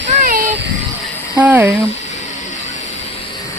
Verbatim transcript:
Hi. Hi.